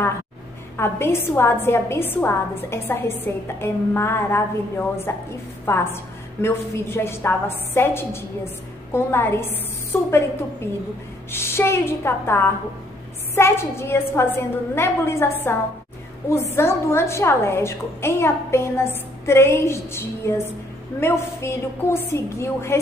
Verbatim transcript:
Abençoados e abençoadas, essa receita é maravilhosa e fácil. Meu filho já estava sete dias com o nariz super entupido, cheio de catarro, sete dias fazendo nebulização, usando antialérgico. Em apenas três dias, meu filho conseguiu